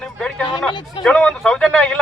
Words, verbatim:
ಬೇಡಿಕೆ ಕೆಲವೊಂದು ಸೌಜನ್ಯ ಇಲ್ಲ.